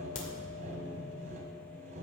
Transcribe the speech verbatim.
(no speech)